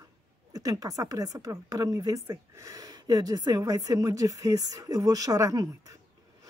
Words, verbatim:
Eu tenho que passar por essa prova para me vencer. Eu disse, Senhor, vai ser muito difícil, eu vou chorar muito.